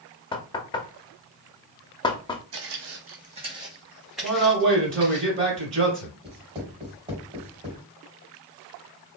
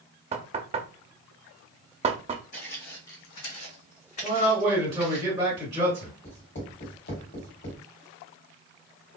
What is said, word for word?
Why not wait until we get back to Judson?